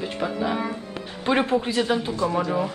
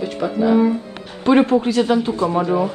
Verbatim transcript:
Špatné. Mm. Půjdu poklízet tam tu komodu.